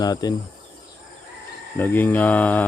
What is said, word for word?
natin naging uh,